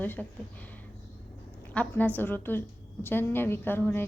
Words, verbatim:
शकते. आपणास ऋतूजन्य विकार होण्याची